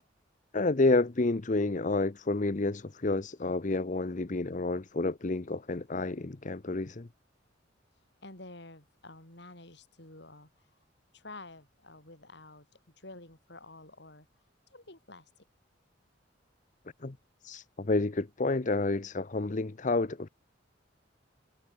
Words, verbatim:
Uh, they have been doing uh, it for millions of years. Uh, we have only been around for a blink of an eye in comparison. And they've um, managed to uh, thrive uh, without drilling for oil or dumping plastic. A very good point. Uh, it's a humbling thought.